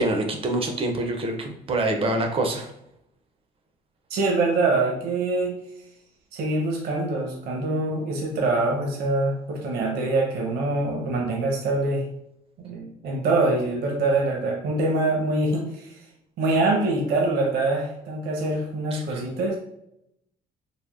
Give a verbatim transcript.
que no le quite mucho tiempo, yo creo que por ahí va la cosa. Sí, es verdad, hay que seguir buscando, buscando ese trabajo, esa oportunidad de vida que uno lo mantenga estable eh, en todo. Y es verdad, la verdad, un tema muy, muy amplio y claro, la verdad, tengo que hacer unas cositas.